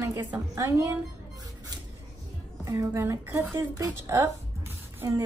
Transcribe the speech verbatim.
gonna get some onion and we're gonna cut this bitch up.